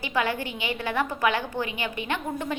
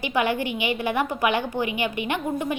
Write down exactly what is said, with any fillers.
பழகுறீங்க, இதில் தான் இப்போ பழக போகிறீங்க அப்படின்னா குண்டுமல்லி